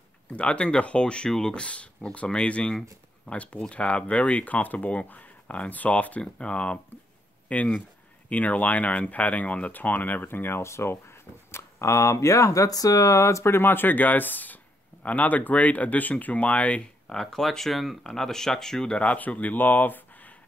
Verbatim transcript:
I think the whole shoe looks looks amazing. Nice pull tab, very comfortable and soft uh, in inner liner and padding on the tongue and everything else. So um, yeah, that's uh, that's pretty much it, guys. Another great addition to my uh, collection. Another Shaq shoe that I absolutely love.